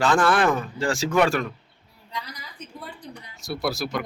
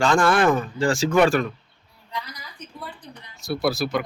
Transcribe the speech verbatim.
Rana సిగ్గుపడుతుండు. Super super.